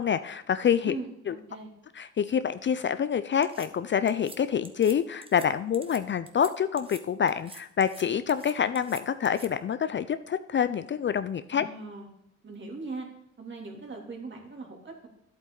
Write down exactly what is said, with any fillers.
Nè, và khi hiểu Ừm, được ô kê. thì khi bạn chia sẻ với người khác, bạn cũng sẽ thể hiện cái thiện chí là bạn muốn hoàn thành tốt trước công việc của bạn, và chỉ trong cái khả năng bạn có thể thì bạn mới có thể giúp thích thêm những cái người đồng nghiệp Ờ, khác. mình hiểu nha. Hôm nay những cái lời khuyên của bạn rất là hữu ích